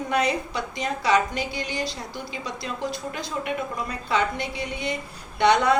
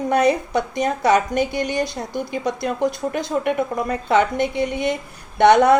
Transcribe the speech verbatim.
Knife पत्तियां काटने के लिए, शहतूत की पत्तियों को छोटे छोटे टुकड़ों में काटने के लिए डाला।